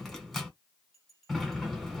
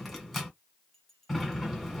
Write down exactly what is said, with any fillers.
(no speech)